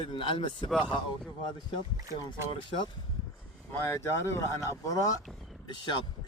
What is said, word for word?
نعلم السباحة أو شوف هذا الشط، نصور الشط، مايه جاري وراح نعبره الشط.